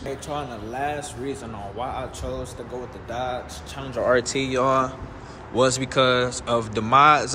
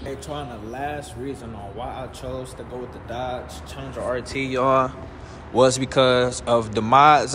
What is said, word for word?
Hey, trying the last reason on why I chose to go with the Dodge Challenger R T, y'all, was because of the mods